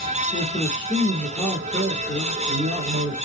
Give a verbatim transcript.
Eftersom de har